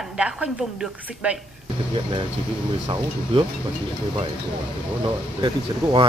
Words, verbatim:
đã khoanh vùng được dịch bệnh. Thực hiện chỉ thị mười sáu của Thủ tướng và chỉ thị mười bảy của thành phố Hà Nội, thị trấn Quốc Oai